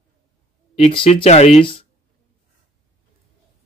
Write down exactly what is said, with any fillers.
एकशे चाळीस